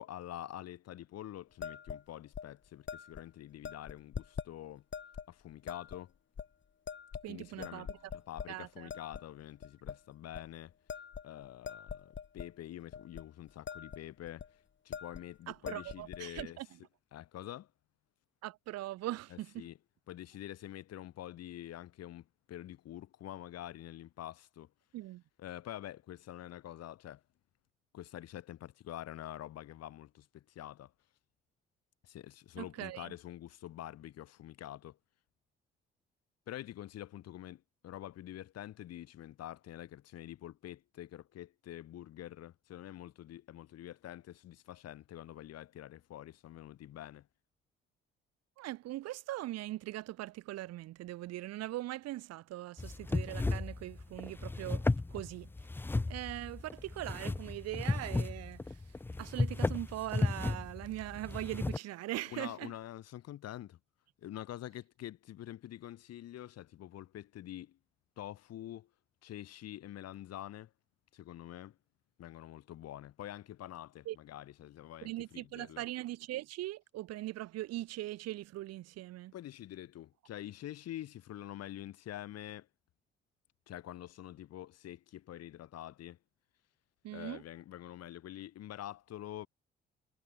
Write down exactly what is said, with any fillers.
alla aletta di pollo ce ne metti un po' di spezie, perché sicuramente gli devi dare un gusto affumicato. Quindi, Quindi tipo una paprika, la paprika affumicata ovviamente si presta bene. Uh, pepe, io, metto, io uso un sacco di pepe. Ci puoi, met- puoi decidere se, eh, cosa? Approvo. Eh sì, puoi decidere se mettere un po' di anche un pelo di curcuma magari nell'impasto. Mm. Uh, poi vabbè, questa non è una cosa, cioè questa ricetta in particolare è una roba che va molto speziata. Se, solo okay. puntare su un gusto barbecue affumicato. Però io ti consiglio appunto come roba più divertente di cimentarti nella creazione di polpette, crocchette, burger. Secondo me è molto, di- è molto divertente e soddisfacente quando poi li vai a tirare fuori, sono venuti bene. Ecco, con questo mi ha intrigato particolarmente, devo dire. Non avevo mai pensato a sostituire la carne con i funghi proprio così. È particolare come idea e ha solleticato un po' la, la mia voglia di cucinare. Una, una, sono contento. Una cosa che, che ti- per esempio ti consiglio, cioè tipo polpette di tofu, ceci e melanzane, secondo me vengono molto buone. Poi anche panate, E magari, cioè se vuoi anche Prendi tipo la friggerle. farina di ceci o prendi proprio i ceci e li frulli insieme? Puoi decidere tu. Cioè i ceci si frullano meglio insieme, cioè quando sono tipo secchi e poi reidratati, eh, Mm? veng- vengono meglio. Quelli in barattolo